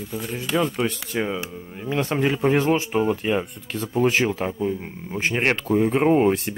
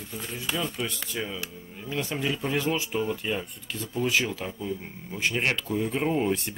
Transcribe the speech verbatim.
поврежден. То есть мне на самом деле повезло, что вот я все-таки заполучил такую очень редкую игру себе.